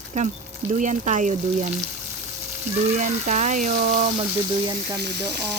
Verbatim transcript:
Come, duyan tayo, duyan. Duyan tayo. Magduduyan kami doon.